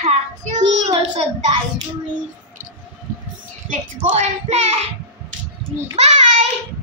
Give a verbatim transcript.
He also died. Let's go and play. Bye.